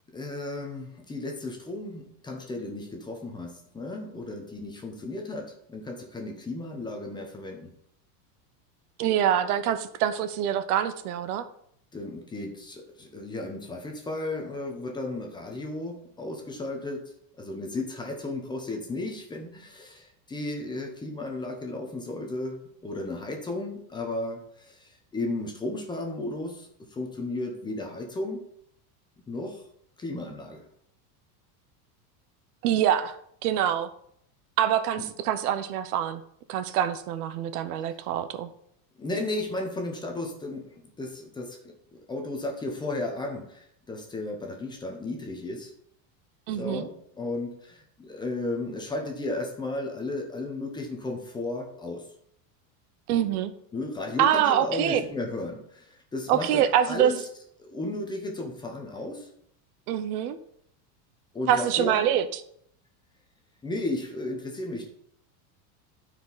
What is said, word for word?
ähm, die letzte Stromtankstelle nicht getroffen hast, ne, oder die nicht funktioniert hat, dann kannst du keine Klimaanlage mehr verwenden. Ja, dann kannst dann funktioniert doch gar nichts mehr, oder? Dann geht ja, im Zweifelsfall, äh, wird dann Radio ausgeschaltet. Also 'ne Sitzheizung brauchst du jetzt nicht, wenn die, äh, Klimaanlage laufen sollte oder 'ne Heizung, aber im Stromsparmodus funktioniert weder Heizung noch Klimaanlage. Ja, genau. Aber kannst du kannst auch nicht mehr fahren. Du kannst gar nichts mehr machen mit deinem Elektroauto. Ne, ne, ich meine von dem Status, d das das Auto sagt dir vorher an, dass der Batteriestand niedrig ist. Mhm. So, und, ähm, es schaltet dir erst mal alle allen möglichen Komfort aus. Mhm. Ne, Radio kannst du Ah, auch nicht okay. mehr hören. Das macht dann Okay, also das alles Unnötige zum Fahren aus Mhm. und Hast du schon mal davor erlebt? Ne, ich, äh, interessiere mich.